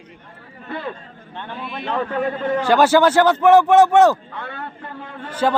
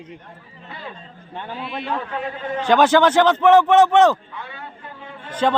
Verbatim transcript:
शाबास शाबास शाबास पळव पळव पळव शाबास.